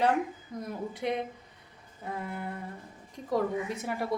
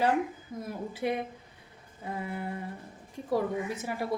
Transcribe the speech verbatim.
উঠে কি করব, বিছানাটা